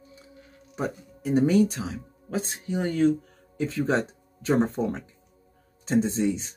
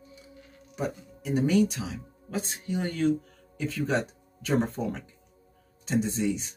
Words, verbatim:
But in the meantime, let's heal you if you got germophobic ten disease.